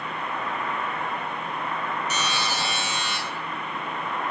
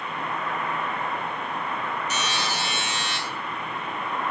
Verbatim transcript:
(no speech)